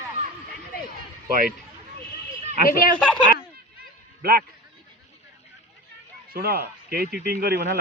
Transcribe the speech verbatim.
White. Black. सुना के cheating करी